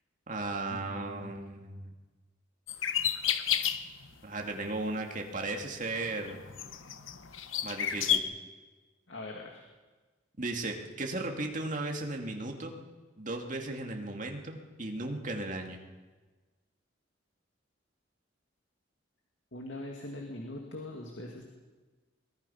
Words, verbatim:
Ah, ah, te tengo una que parece ser más difícil. A ver, a ver. Dice, ¿qué se repite una vez en el minuto, dos veces en el momento y nunca en el año? Una vez en el minuto, dos veces.